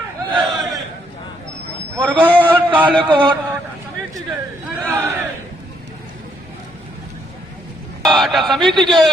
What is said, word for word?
ಮುರುಗೋಡ್ ತಾಲೂಕು ಸಮಿತಿಗೆ